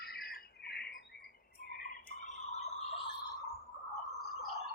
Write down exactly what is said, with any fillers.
(no speech)